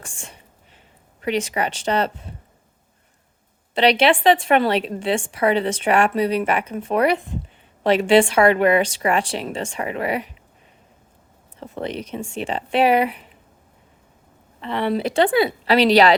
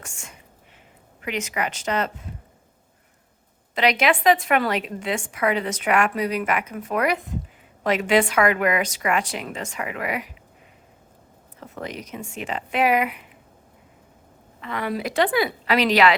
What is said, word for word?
It's pretty scratched up. But I guess that's from like this part of the strap moving back and forth. Like this hardware scratching this hardware. Hopefully you can see that there. Um, it doesn't, I mean, yeah,